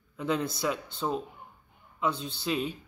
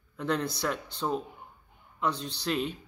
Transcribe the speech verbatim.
and then it's set. So as you see,